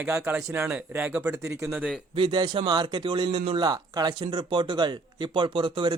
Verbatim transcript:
Mega കളക്ഷനാണ് രേഖപ്പെടുത്തിയിരിക്കുന്നത്. വിദേശ മാർക്കറ്റുകളിൽ നിന്നുള്ള കളക്ഷൻ റിപ്പോർട്ടുകൾ ഇപ്പോൾ പുറത്തുവരുന്നു.